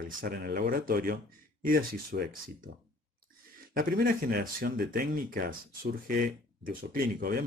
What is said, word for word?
realizar en el laboratorio y de allí su éxito. La primera generación de técnicas surge de uso clínico, obviamente,